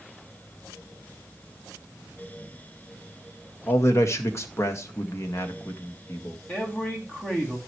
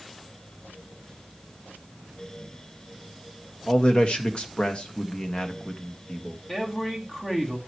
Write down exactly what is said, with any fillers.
All that I should express would be inadequate and feeble. Every cradle